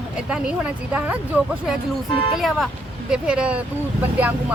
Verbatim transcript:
ਇਦਾਂ ਨਹੀਂ ਹੋਣਾ ਚਾਹੀਦਾ ਹਨਾ। ਜੋ ਕੁਛ ਹੋਇਆ ਜਲੂਸ ਨਿਕਲਿਆ ਵਾ ਤੇ ਫਿਰ ਤੂੰ ਬੰਦਿਆਂ ਨੂੰ